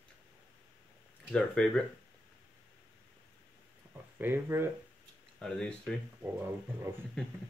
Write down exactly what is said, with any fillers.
Is that our favorite? Our favorite? Out of these three? Well, I'll, I'll